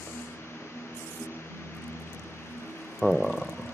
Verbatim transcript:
Uh.